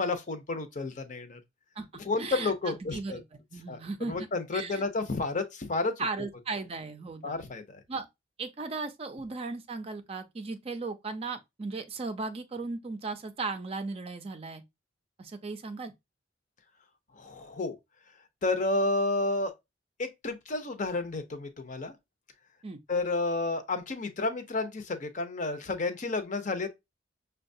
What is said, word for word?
मला फोन पण उचलता नाही येणार. फोन तर लोकं अगदी उचलतात. बरोबर. हां, पण मग तंत्रज्ञानाचा फारच, फारच फारच उपयोग होतो. फायदा आहे. हो ना. फार फायदा आहे. मग एखादं असं उदाहरण सांगाल का, की जिथे लोकांना म्हणजे सहभागी करून तुमचा असा चांगला निर्णय झालाय, असं काही सांगाल? हो. तर अ, एक ट्रिपचंच उदाहरण देतो मी तुम्हाला. हं. तर अ, आमची मित्र-मित्रांची सगळे कारण अ, सगळ्यांची लग्न झालेत.